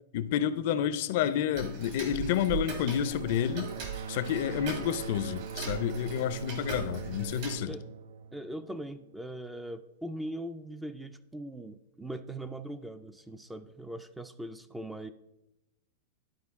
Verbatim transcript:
E o período da noite, sei lá, ele, é, ele tem uma melancolia sobre ele, só que é, é muito gostoso, sabe? Eu, eu acho muito agradável, não sei você. É, é, eu também. É, por mim, eu viveria, tipo, uma eterna madrugada, assim, sabe? Eu acho que as coisas ficam mais